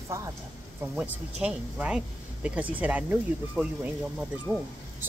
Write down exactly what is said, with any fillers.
Father from whence we came, right? Because he said, I knew you before you were in your mother's womb.